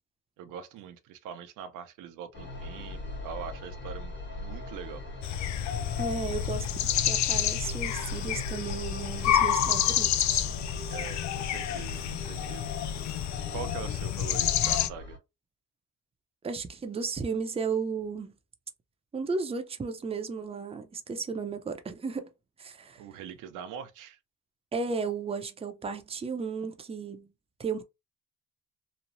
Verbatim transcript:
Eu gosto muito, principalmente na parte que eles voltam no tempo e tal. Eu acho a história muito legal. É, eu gosto de que aparece o Sirius também, é um dos meus favoritos. É, com certeza, com certeza. Qual que é o seu favorito da saga? Acho que dos filmes é o. Um dos últimos mesmo lá. Esqueci o nome agora. O Relíquias da Morte? É, eu acho que é o parte um que tem um